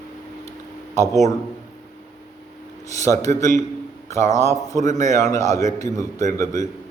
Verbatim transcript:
അപ്പോൾ സത്യത്തിൽ കാഫിറിനെയാണ് അകറ്റി നിർത്തേണ്ടത്.